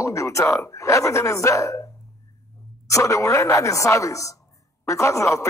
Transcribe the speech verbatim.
the hotel. Everything is there. So they will render the service because we have